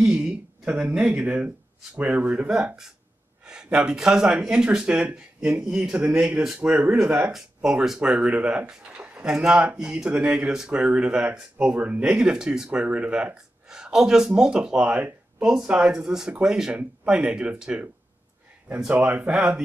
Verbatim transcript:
e to the negative square root of x. Now, because I'm interested in e to the negative square root of x over square root of x, and not e to the negative square root of x over negative two square root of x, I'll just multiply both sides of this equation by negative two. And so I've had the